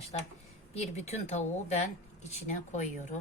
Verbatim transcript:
Bir bütün tavuğu ben içine koyuyorum.